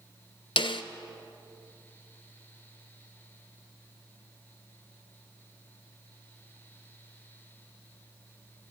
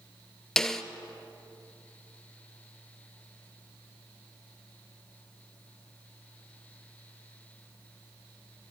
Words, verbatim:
(no speech)